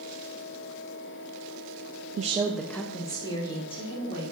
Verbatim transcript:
He showed the cup and spear he had taken away